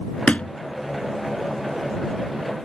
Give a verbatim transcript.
(no speech)